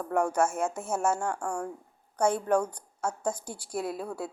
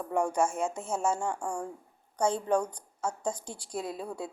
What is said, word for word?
Blouse आहे. आता ह्याला ना काही ब्लाऊज आत्ता स्टिच केलेले होते